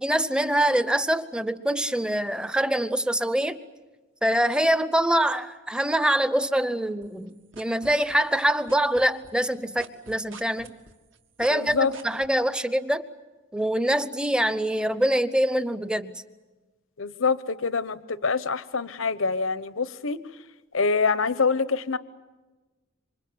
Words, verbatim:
في ناس منها للأسف ما بتكونش خارجة من أسرة سوية، فهي بتطلع همها على الأسرة. لما تلاقي حتى حابب بعض ولا لازم تفك لازم تعمل، فهي بجد بتبقى حاجة وحشة جدا. والناس دي يعني ربنا ينتقم منهم بجد. بالظبط كده، ما بتبقاش احسن حاجة. يعني بصي، آه، انا عايزة اقولك احنا